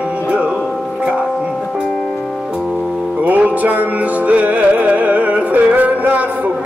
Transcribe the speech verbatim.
Old times there, they're not forgotten.